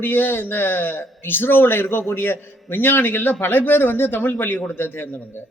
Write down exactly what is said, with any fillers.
இந்த இஸ்ரோவில் இருக்கக்கூடிய விஞ்ஞானிகளில் பல பேர் வந்து தமிழ் பள்ளிக்கூடத்தை சேர்ந்தவங்க.